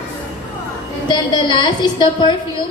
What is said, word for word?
And then the last is the perfume.